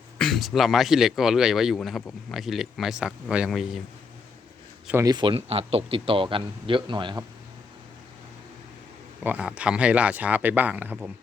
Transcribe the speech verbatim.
สำหรับไม้ขี้เหล็กก็เลื่อยไว้อยู่นะครับผมไม้ขี้เหล็กไม้สักก็ยังมีช่วงนี้ฝนอาจตกติดต่อกันเยอะหน่อยนะครับก็อาจทำให้ล่าช้าไปบ้างนะครับผม